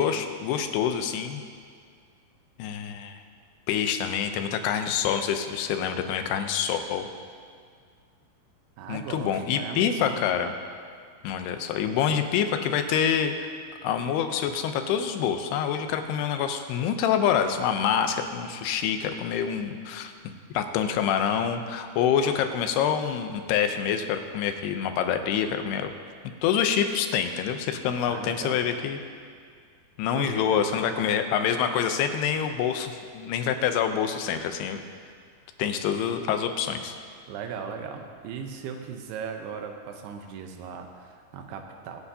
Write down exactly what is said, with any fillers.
gostoso, assim. É, peixe também, tem muita carne de sol, não sei se você lembra também, carne de sol. Ah, Muito gosto bom. pra E caramba. pipa, cara, olha só. E o bom de pipa é que vai ter almoço e opção para todos os bolsos. Ah, hoje eu quero comer um negócio muito elaborado, assim, uma massa, quero comer um sushi, quero comer um pratão de camarão. Ou hoje eu quero comer só um, um P F mesmo, quero comer aqui numa padaria, quero comer. Todos os tipos tem, entendeu? Você ficando lá o Ah, tempo, você vai legal. ver que não enjoa, você não vai comer a mesma coisa sempre, nem o bolso, nem vai pesar o bolso sempre, assim, tem de todas as opções. Legal, legal. E se eu quiser agora passar uns dias lá na capital?